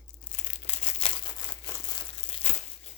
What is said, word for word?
(no speech)